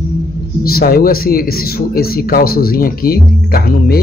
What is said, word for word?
Saiu esse, esse, esse calçozinho aqui, que tava no meio.